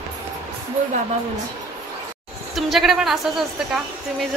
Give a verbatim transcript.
बोल बाबा बोला. तुमच्याकडे पण असंच असतं का? तुम्ही